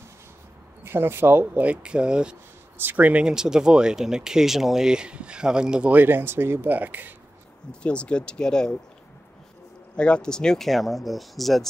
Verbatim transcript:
kind of felt like uh, screaming into the void and occasionally having the void answer you back. It feels good to get out. I got this new camera, the Z